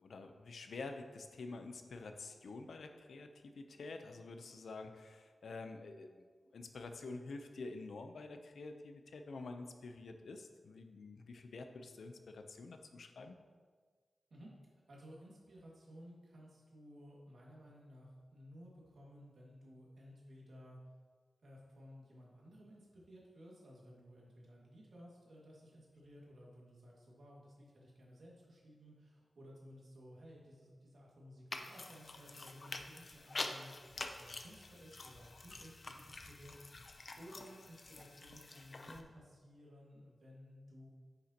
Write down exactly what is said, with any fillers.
oder wie schwer wiegt das Thema Inspiration bei der Kreativität? Also würdest du sagen, ähm, äh, Inspiration hilft dir enorm bei der Kreativität, wenn man mal inspiriert ist? Wie, wie viel Wert würdest du Inspiration dazu schreiben? Mhm. Also Inspiration kannst du meiner Meinung nach nur bekommen, wenn du entweder äh, von jemand anderem inspiriert wirst, also wenn du entweder ein Lied hörst, äh, das dich inspiriert, oder wenn du sagst so: „Wow, das Lied hätte ich gerne selbst geschrieben“, oder zumindest so: „Hey, diese diese Art von Musik will ich auch gerne schreiben“, also wenn du irgendeine Art von Künstler ist oder auch Typ ist, die dich inspiriert. Oder Inspiration kann nur passieren, wenn du